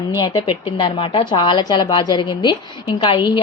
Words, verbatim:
అన్నీ అయితే పెట్టింది అనమాట. చాలా చాలా బాగా జరిగింది. ఇంకా ఈ